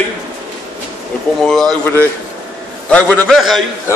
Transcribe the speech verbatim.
Dan komen we over de, over de weg heen.